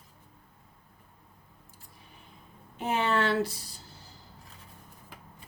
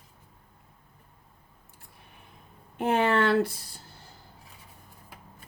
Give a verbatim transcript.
And